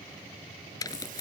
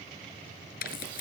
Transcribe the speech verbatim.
(no speech)